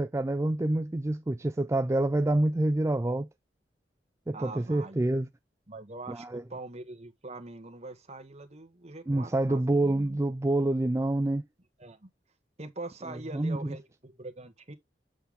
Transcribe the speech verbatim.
Cara, nós vamos ter muito que discutir. Essa tabela vai dar muita reviravolta. Você pode Ah, ter vai. certeza. Mas eu acho que o Vai. Palmeiras e o Flamengo não vai sair lá do G Não quatro sai do fácil, bolo, não. do bolo ali não, né? É. Quem pode Mas sair ali é vamos o ver. Red Bull Bragantino.